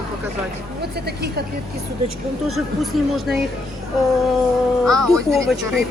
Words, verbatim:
показати. Оце такі котлетки з удочком, дуже вкусні, можна їх в духовочку.